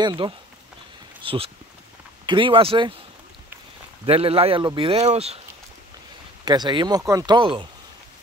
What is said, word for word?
Suscríbase, denle like a los videos, que seguimos con todo.